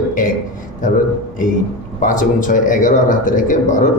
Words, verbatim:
এক, তারপর এই পাঁচ এবং ছয় এগারো আর হাতের একে বারোর